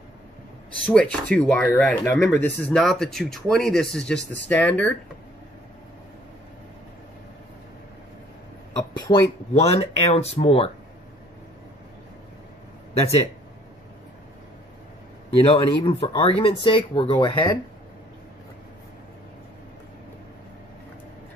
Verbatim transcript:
switch too while you're at it. Now remember, this is not the two twenty, this is just the standard. A zero point one ounce more. That's it. You know, and even for argument's sake, we'll go ahead.